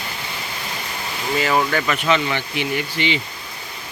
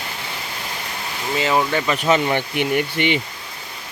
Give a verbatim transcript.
แมวได้ปลาช่อนมากิน เอฟ ซี